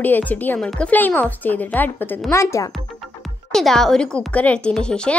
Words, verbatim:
പൊടി വെച്ചിട്ട് നമുക്ക് ഫ്ലെയിം ഓഫ് ചെയ്തിട്ട് അടുപ്പത്ത് നിന്ന് മാറ്റാം. ഇതാ ഒരു കുക്കർ എടുത്തതിന് ശേഷം